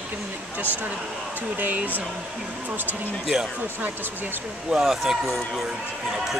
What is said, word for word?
And you just started two days, and your first hitting yeah. full practice was yesterday. Well, I think we're we're you know pretty.